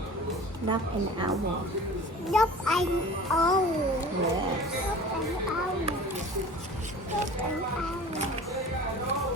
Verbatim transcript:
Duck and owl. Duck and owl. Yes. Duck and owl. Duck and owl.